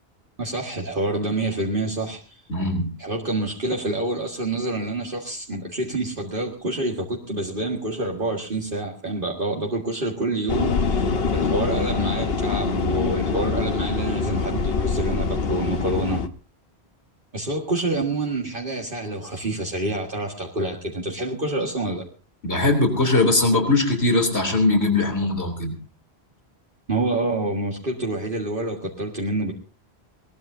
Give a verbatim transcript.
آه، صح، الحوار ده مية في المية صح. امم. الحوار كان مشكلة في الأول أصلا، نظرا إن أنا شخص من أكلتي المفضلة الكشري، فكنت بسبام كشري اربعة وعشرين ساعة، فاهم بقى، بقى- باكل كشري كل يوم. فالحوار قلب معايا بتعب، والحوار قلب معايا إن أنا لازم حد الرز اللي أنا باكله والمكرونة. بس هو الكشري عموما حاجة سهلة وخفيفة سريعة، تعرف تاكلها كده. أنت بتحب الكشري أصلا ولا لأ؟ بحب الكشري بس ما باكلوش كتير يا اسطى عشان بيجيب لي حموضه وكده. ما هو اه هو مشكلته الوحيدة اللي هو لو كترت منه